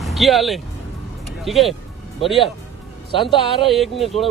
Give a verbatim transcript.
क्या हाल है? ठीक है, बढ़िया। शांता आ रहा है एक मिनट, थोड़ा